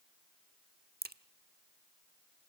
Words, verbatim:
(no speech)